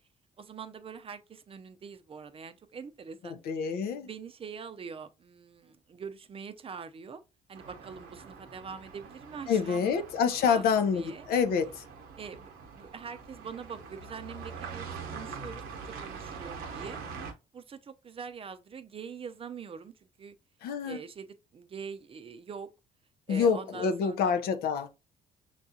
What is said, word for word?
O zaman da böyle herkesin önündeyiz bu arada. Yani çok enteresan. Tabii. Beni şeye alıyor, ımm, görüşmeye çağırıyor. Hani, bakalım bu sınıfa devam edebilir mi aşağısı Evet, aşağıdan aşağısı mı git diye. Evet. Eee, b b herkes bana bakıyor. Biz annemle gidiyoruz, konuşuyoruz Türkçe konuşuyorum diye. Kursa çok güzel yazdırıyor. G'yi yazamıyorum çünkü, eee, Ha. şeyde G, eee, yok. Eee, Yok, ondan eee, sonra Bulgarcada.